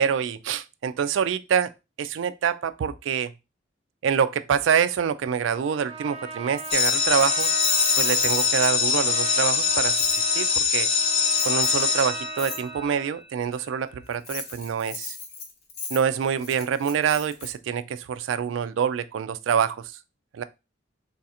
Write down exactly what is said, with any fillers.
Pero y entonces ahorita es una etapa porque en lo que pasa eso, en lo que me gradúo del último cuatrimestre y agarro el trabajo, pues le tengo que dar duro a los dos trabajos para subsistir, porque con un solo trabajito de tiempo medio, teniendo solo la preparatoria, pues no es no es muy bien remunerado y, pues, se tiene que esforzar uno el doble con dos trabajos, ¿verdad?